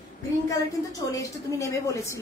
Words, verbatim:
Green colour কিন্তু চলে এসছে, তুমি নেবে বলেছিলে।